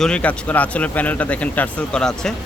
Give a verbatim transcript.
জরির কাজ করা, আঁচলের প্যানেলটা দেখেন টার্সেল করা আছে।